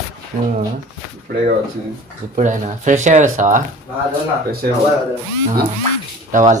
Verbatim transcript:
ఇప్పుడే వచ్చింది. ఇప్పుడైనా ఫ్రెష్ అయ్యి వస్తావా? టవల్